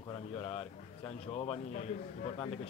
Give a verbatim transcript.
ancora migliorare. Siamo giovani, l'importante è che